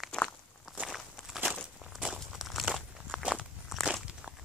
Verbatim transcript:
(no speech)